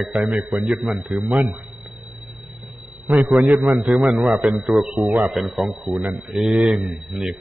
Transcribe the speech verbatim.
ใครไม่ควรยึดมั่นถือมั่นไม่ควรยึดมั่นถือมั่นว่าเป็นตัวกูว่าเป็นของกูนั่นเองนี่